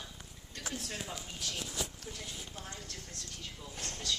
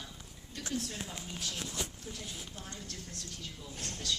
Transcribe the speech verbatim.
The concern about reaching potentially five different strategic goals this